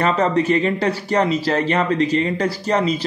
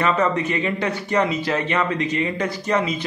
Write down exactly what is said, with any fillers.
यहाँ पे आप देखिए अगेन टच किया नीचे आएगी, यहाँ पे देखिए अगेन टच किया नीचे